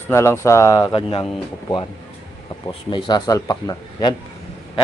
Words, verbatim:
na lang sa kanyang upuan. Tapos may sasalpak na. Yan.